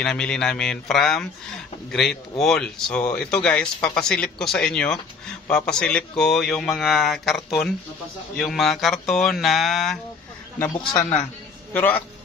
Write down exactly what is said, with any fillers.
Pinamili namin from Great Wall. So ito guys, papasilip ko sa inyo. Papasilip ko yung mga karton. Yung mga karton na nabuksan na. Pero